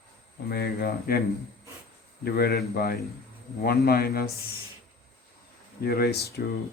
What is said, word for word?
omega n divided by one minus e raised to